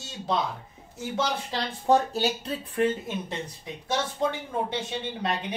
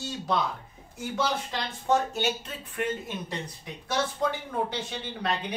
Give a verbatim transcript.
E bar. E bar stands for electric field intensity. Corresponding notation in magnetic